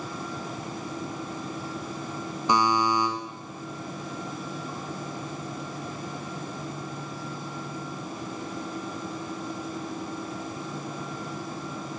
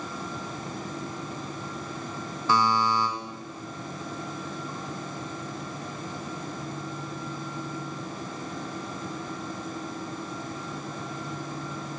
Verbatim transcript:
(no speech)